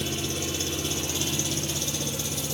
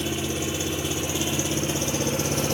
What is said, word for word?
(no speech)